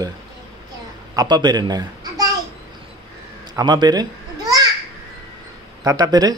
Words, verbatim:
அப்பா பேர் என்ன? அம்மா பேர்? தாத்தா பேர்?